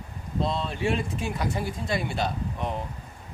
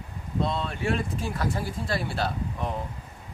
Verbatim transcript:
어, 리얼리티 킹 강창규 팀장입니다. 어,